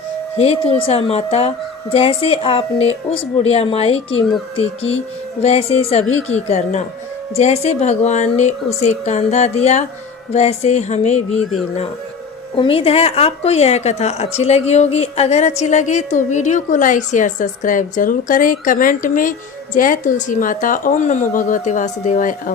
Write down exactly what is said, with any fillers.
हे तुलसा माता, जैसे आपने उस बुढ़िया माई की मुक्ति की वैसे सभी की करना। जैसे भगवान ने उसे कंधा दिया वैसे हमें भी देना। उम्मीद है आपको यह कथा अच्छी लगी होगी। अगर अच्छी लगे तो वीडियो को लाइक शेयर सब्सक्राइब जरूर करें। कमेंट में जय तुलसी माता, ओम नमो भगवते वासुदेवाय।